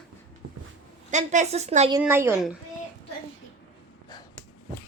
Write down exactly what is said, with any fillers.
ten pesos na, yun na yun. twenty.